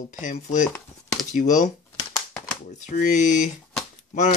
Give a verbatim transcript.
pamphlet, if you will. four three.